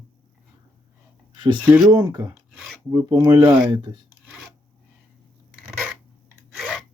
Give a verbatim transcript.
Шестеренка, ви помиляєтесь.